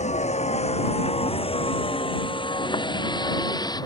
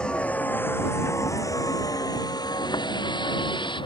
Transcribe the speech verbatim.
(no speech)